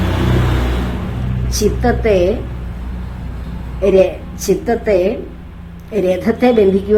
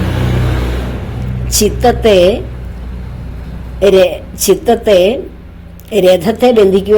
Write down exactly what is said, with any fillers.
ചിത്തത്തെ ചിത്തത്തെ രഥത്തെ ബന്ധിക്കുക